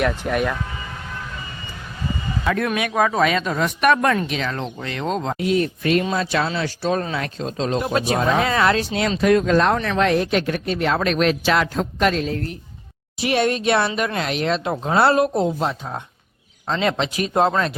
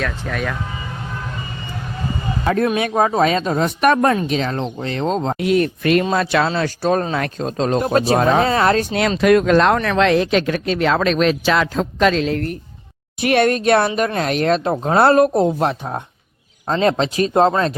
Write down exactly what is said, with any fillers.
છે આયા ગાડીઓ મેક વાટું આયા તો રસ્તા બંધ કર્યા લોકો એવો ભાઈ ફ્રી માં ચા નો સ્ટોલ નાખ્યો તો લોકો દ્વારા હરીશ ને એમ થયું કે લાવ ને ભાઈ એક એક રકીબી આપણે ભાઈ ચા ઠપકારી લેવી પછી આવી ગયા અંદર ને આયા તો ઘણા લોકો ઉભા થા અને પછી તો આપણે